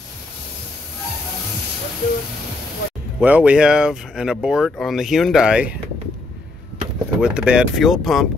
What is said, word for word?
Well, we have an abort on the Hyundai with the bad fuel pump